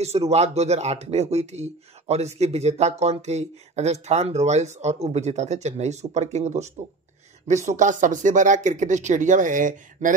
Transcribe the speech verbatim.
शुरुआत दो हज़ार आठ में हुई थी और इसके विजेता कौन थे? राजस्थान रॉयल्स और उपविजेता थे चेन्नई सुपर किंग। दोस्तों, विश्व का सबसे बड़ा क्रिकेट स्टेडियम है